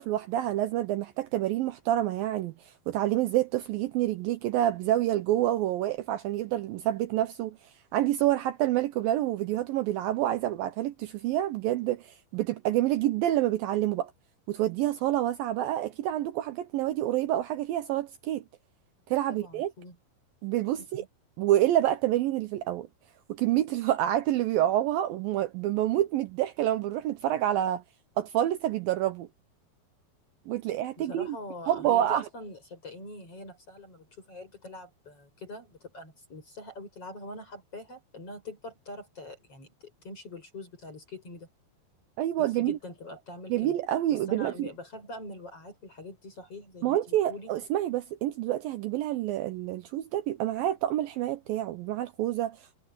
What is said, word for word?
لوحدها، لازم ده محتاج تمارين محترمة يعني. وتعلمي ازاي الطفل يتني رجليه كده بزاوية لجوه وهو واقف عشان يفضل مثبت نفسه. عندي صور حتى الملك وبلال وفيديوهات هما بيلعبوا، عايزة ابقى ابعتها لك تشوفيها بجد. بتبقى جميلة جدا لما بيتعلموا بقى. وتوديها صالة واسعة بقى، اكيد عندكم حاجات نوادي قريبة او حاجة فيها صالات سكيت تلعب طبعا هناك. طبعا. بتبصي، والا بقى التمارين اللي في الاول وكميه الوقعات اللي بيقعوها، وم- بموت من الضحك لما بنروح نتفرج على اطفال لسه بيتدربوا وتلاقيها تجري بصراحة هوبا هي دي وقع. أصلا صدقيني، هي نفسها لما بتشوف عيال بتلعب كده بتبقى نفس نفسها قوي تلعبها، وأنا حباها إنها تكبر تعرف ت... يعني ت... تمشي بالشوز بتاع السكيتنج ده. ايوه نفسي جميل. جدا تبقى بتعمل كده. جميل قوي بس أنا م- دلوقتي. بخاف بقى من الوقعات والحاجات دي، صحيح زي ما ما هو انت انتي بتقولي. اسمعي بس، انت دلوقتي هتجيبي لها ال- ال- الشوز ده، بيبقى معاه طقم الحمايه بتاعه، بيبقى معاه الخوذه